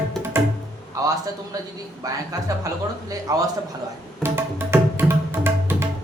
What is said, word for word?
আওয়াজটা তোমরা যদি বাঁয়ের কাজটা ভালো করো তাহলে আওয়াজটা ভালো আসবে।